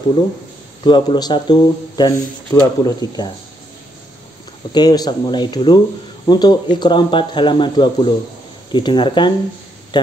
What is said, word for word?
puluh, dua puluh satu, dan dua puluh tiga. Oke, Ustaz mulai dulu untuk Iqra empat halaman dua puluh. Didengarkan